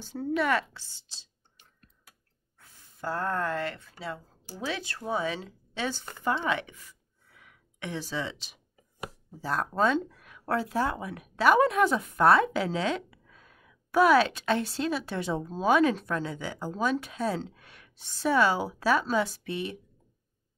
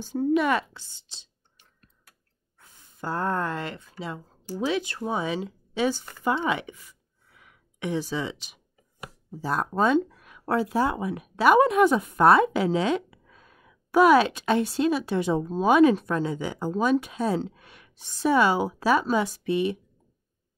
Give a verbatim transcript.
What's next? Five. Now, which one is five? Is it that one or that one? That one has a five in it, but I see that there's a one in front of it, a one ten. So that must be